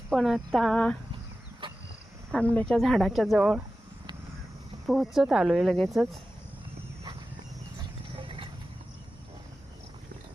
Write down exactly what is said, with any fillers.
पण आता आंब्याच्या झाडाच्या जवळ पोहोचत आलो आहे लगेचच.